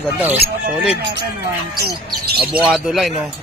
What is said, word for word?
Ganda oh, solid. Avocado line oh.